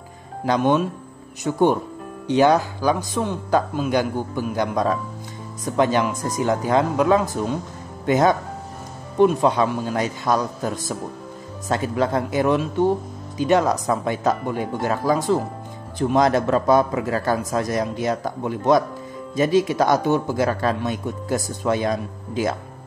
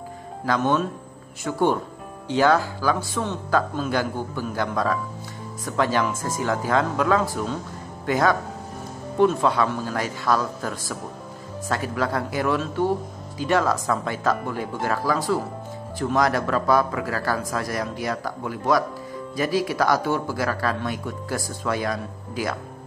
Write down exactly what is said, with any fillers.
Namun, syukur ia langsung tak mengganggu penggambaran. Sepanjang sesi latihan berlangsung, pihak pun faham mengenai hal tersebut. Sakit belakang Aaron tuh tidaklah sampai tak boleh bergerak langsung. Cuma ada beberapa pergerakan saja yang dia tak boleh buat. Jadi kita atur pergerakan mengikut kesesuaian dia.